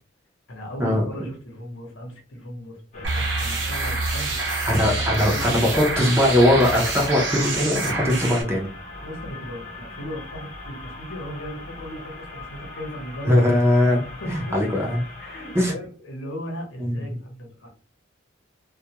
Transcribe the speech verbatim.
انا اول اه. مره اشوف تليفون باظ، امسك تليفون باظ بحس المشاعر نفسها. انا انا انا بحط صباعي ورا افتحه واقفله تاني اقوم حاطط صباعي تاني. بص انا كنت بقفله وافتحه في التسويق اللي هو بيعمل كده، بقول لك ايه اصلا ساعتها كده فبيبلغ على طول. عليك بقى. فاهم اللي هو لا ازاي يا جدعان، انتوا